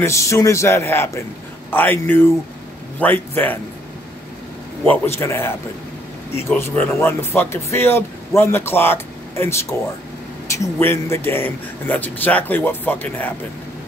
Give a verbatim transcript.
As soon as that happened, I knew right then what was going to happen. Eagles were going to run the fucking field, run the clock, and score to win the game. And that's exactly what fucking happened.